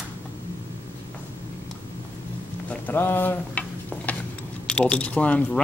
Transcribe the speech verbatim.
Ta-da! Voltage climbs right.